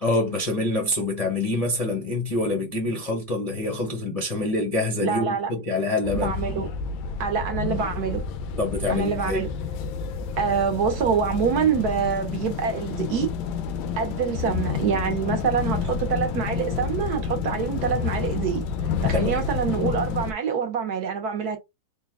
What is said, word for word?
اه البشاميل نفسه بتعمليه مثلا انتي، ولا بتجيبي الخلطة اللي هي خلطة البشاميل الجاهزة دي لا لا لا، وبتحطي عليها اللبن؟ بعمله. آه لا، انا اللي بعمله. طب انا اللي بتعمليه بعمله. ازاي؟ آه بص، هو عموما ب- بيبقى الدقيق قد السمنه. يعني مثلا هتحط ثلاث معالق سمنه، هتحط عليهم ثلاث معالق دقيق. فخلينا تمام. مثلا نقول اربع معالق واربع معالق، انا بعملها